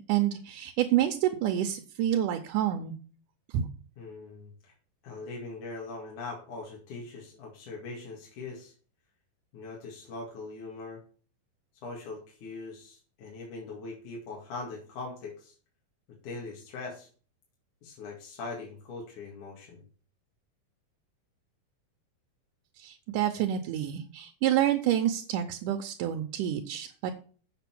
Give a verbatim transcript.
and it makes the place feel like home. Mm. And living there long enough also teaches observation skills. You notice local humor, social cues, and even the way people handle conflicts or daily stress. It's like studying culture in motion. Definitely. You learn things textbooks don't teach, like